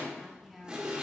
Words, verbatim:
ya